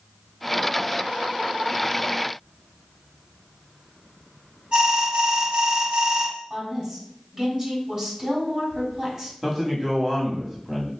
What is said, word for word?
On this, Genji was still more perplexed. Something to go on with, Brendan.